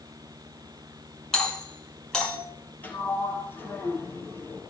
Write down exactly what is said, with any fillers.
(no speech)